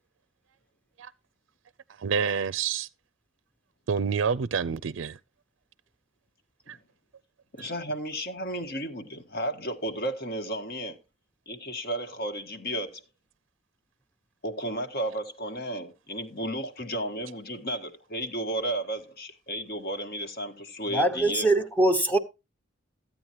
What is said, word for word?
اهل دنیا بودن دیگه. مثلا همیشه همین جوری بوده، هر جا قدرت نظامی یک کشور خارجی بیاد حکومت رو عوض کنه، یعنی بلوغ تو جامعه وجود نداره، هی دوباره عوض میشه، هی دوباره میره سمت سوی دیگه. بعد یه سری کسخل